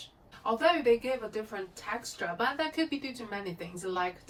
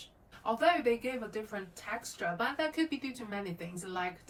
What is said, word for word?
Although they give a different texture, but that could be due to many things like